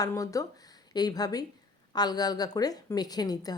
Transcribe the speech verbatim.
তার মধ্যেও এইভাবেই আলগা আলগা করে মেখে নিতে হবে।